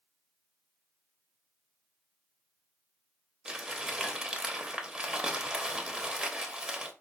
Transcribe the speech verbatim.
(no speech)